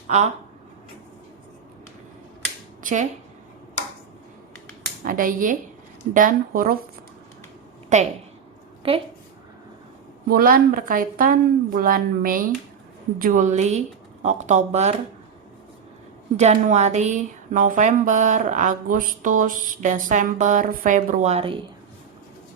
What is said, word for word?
A, C, ada Y, dan huruf T. Oke. Bulan berkaitan bulan Mei, Juli, Oktober, Januari, November, Agustus, Desember, Februari.